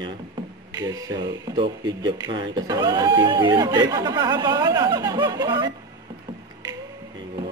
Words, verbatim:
Yes, sa Tokyo, Japan, kasama ang Team Wheeltech.